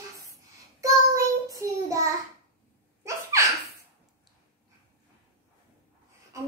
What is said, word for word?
Going to the next class.